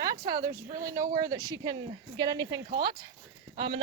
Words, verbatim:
Uh, there's really nowhere that she can get anything caught. Um, and